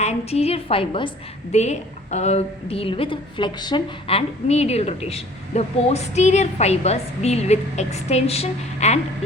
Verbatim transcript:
anterior fibers, they uh, deal with flexion and medial rotation. The posterior fibers deal with extension and